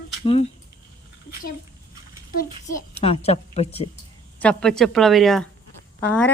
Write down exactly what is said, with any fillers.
ആ ചപ്പച്ച് ചപ്പച്ച് എപ്പോഴാ വരിക? ആരാ